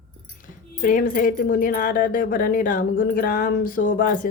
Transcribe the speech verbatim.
प्रेम सहित मुनि नारद बरनि राम गुण ग्राम, शोभा